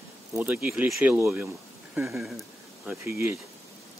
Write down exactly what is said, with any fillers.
Вот таких лещей ловим. Офигеть.